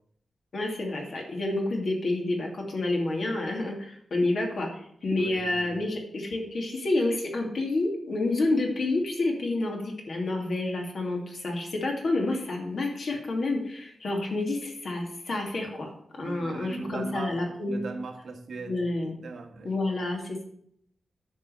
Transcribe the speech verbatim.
Ouais, c'est vrai ça. Ils viennent beaucoup se dépayser. Bah, quand on a les moyens, on y va, quoi. Mais, Ouais. euh, mais je, je réfléchissais, il y a aussi un pays, une zone de pays, tu sais, les pays nordiques, la Norvège, la Finlande, tout ça. Je sais pas toi, mais moi, ça m'attire quand même. Genre, je me dis, ça, ça à faire, quoi. Un, un jour Le comme ça, Danemark, la la le Danemark, la Suède, Ouais. et cetera. Ouais. Voilà, c'est